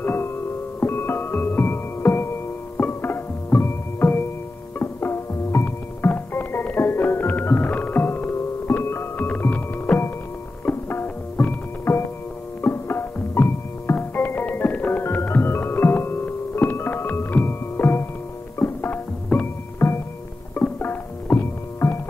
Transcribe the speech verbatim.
(no speech)